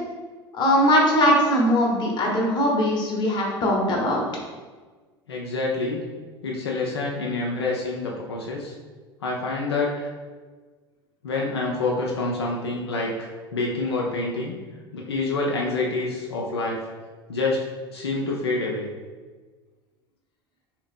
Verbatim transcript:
uh, much like some of the other hobbies we have talked about. Exactly. It's a lesson in embracing the process. I find that when I am focused on something like baking or painting, the usual anxieties of life just seem to fade away.